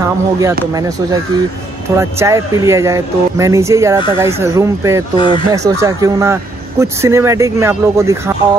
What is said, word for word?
शाम हो गया तो मैंने सोचा कि थोड़ा चाय पी लिया जाए। तो मैं नीचे ही जा रहा था गाइस रूम पे, तो मैं सोचा क्यों ना कुछ सिनेमैटिक मैं आप लोगों को दिखा।